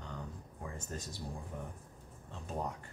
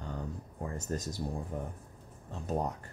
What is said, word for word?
um, whereas this is more of a, a block.